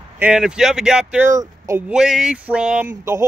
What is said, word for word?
And if you have a gap there away from the hole,